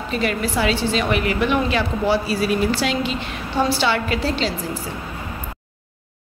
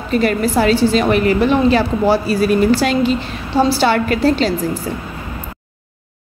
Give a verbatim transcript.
आपके घर में सारी चीज़ें अवेलेबल होंगी, आपको बहुत ईजीली मिल जाएंगी। तो हम स्टार्ट करते हैं क्लेंजिंग से।